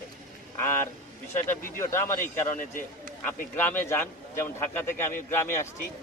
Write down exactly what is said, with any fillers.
আর বিষয়টা ভিডিওটা আমার এই কারণে যে আপনি গ্রামে যান, যেমন ঢাকা থেকে আমি গ্রামে আসছি,